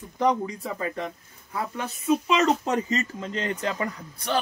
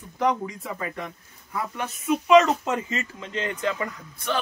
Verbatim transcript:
सुद्धा हुडीचा पॅटर्न हा आपला सुपर डुपर हिट, म्हणजे ह्याचे आपण हजार